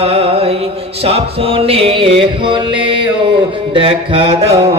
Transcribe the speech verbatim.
স্বপ্নে হলেও দেখা দাও।